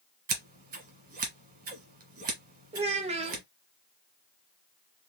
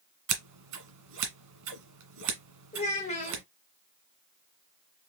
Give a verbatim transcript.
Mama.